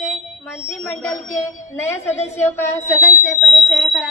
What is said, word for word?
मंत्रिमंडल के नए सदस्यों का सदन से परिचय करा